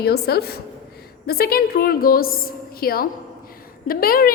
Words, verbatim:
yourself. The second rule goes here. The bear